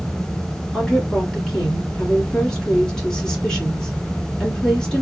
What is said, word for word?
Under it brought the king, having first raised his suspicions, and placed in